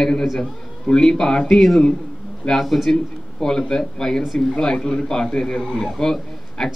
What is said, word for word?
വെച്ചാൽ പുള്ളി പാട്ട് ചെയ്യുന്നതും ലാ കൊച്ചിൻ പോലത്തെ ഭയങ്കര സിമ്പിൾ ആയിട്ടുള്ള ഒരു പാട്ട് തന്നെയാണ് പുള്ളി. അപ്പോൾ